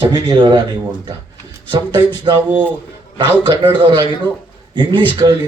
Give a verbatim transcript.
ಜಮೀನಿರೋರ ನೀವು ಅಂತ. ಸಮ್ಟೈಮ್ಸ್ ನಾವು ನಾವು ಕನ್ನಡದವರಾಗಿನೂ ಇಂಗ್ಲೀಷ್ ಕಲಿ